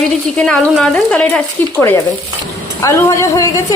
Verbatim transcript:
যদি চিকেনে আলু না দেন তাহলে এটা স্কিপ করে যাবেন। আলু ভাজা হয়ে গেছে।